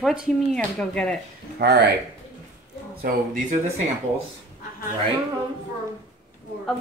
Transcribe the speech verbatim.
What do you mean you gotta go get it? Alright. So these are the samples, uh-huh. right? Uh-huh. For, for